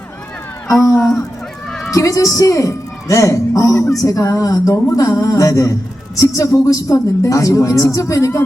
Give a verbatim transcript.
어, 김혜진 씨. 네. 어, 제가 너무나 네네. 직접 보고 싶었는데 아, 이렇게 직접 뵈니까